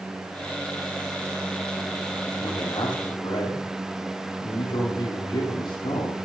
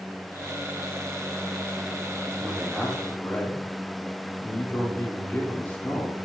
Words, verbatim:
Okay, now, right. And you go through the different snow.